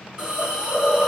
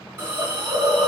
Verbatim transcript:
(no speech)